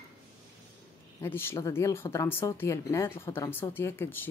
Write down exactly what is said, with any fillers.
هذه الشلاضه ديال الخضره مصوطيه البنات، الخضره مصوطيه كتجي